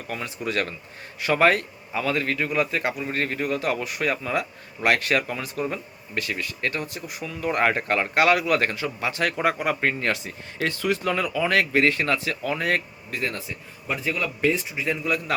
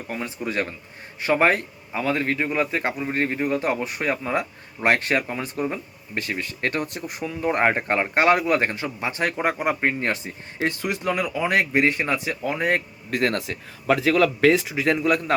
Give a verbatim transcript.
Comments করে যাবেন। সবাই আমাদের ভিডিওগুলোতে, কাপড় বিডির ভিডিওগুলোতে অবশ্যই আপনারা লাইক শেয়ার কমেন্টস করবেন বেশি বেশি। এটা হচ্ছে খুব সুন্দর আর একটা কালার, কালারগুলো দেখেন সব বাছাই করা করা প্রিন্ট নিয়ে আসছি। এই সুইস লনের অনেক ভেরিয়েশন আছে, অনেক ডিজাইন আছে, বাট যেগুলো বেস্ট ডিজাইনগুলো কিন্তু